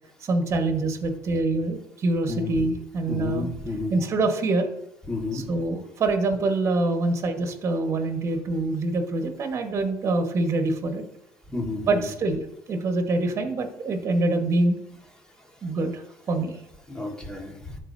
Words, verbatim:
some challenges with uh, your curiosity and uh, instead of fear. So for example, uh, once I just uh, volunteered to lead a project and I didn't uh, feel ready for it, but still it was a terrifying, but it ended up being good for me. Okay.